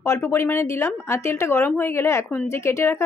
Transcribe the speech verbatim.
অল্প পরিমাণে দিলাম। আর তেলটা গরম হয়ে গেলে এখন যে কেটে রাখা